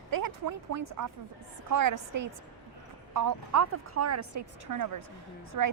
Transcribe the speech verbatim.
They had twenty points off of Colorado State's all off of Colorado State's turnovers. Mm-hmm. So right